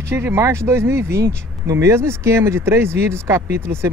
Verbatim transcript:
A partir de março de dois mil e vinte, no mesmo esquema de três vídeos, capítulos